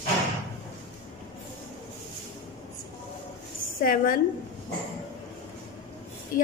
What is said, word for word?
seven